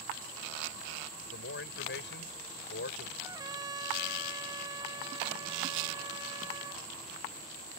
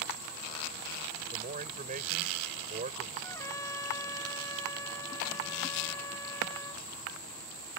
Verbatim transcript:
For more information or to